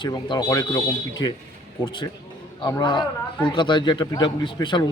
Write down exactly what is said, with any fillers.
এবং তারা হরেক রকম পিঠে করছে। আমরা কলকাতায় যে একটা পিঠাপুলি স্পেশাল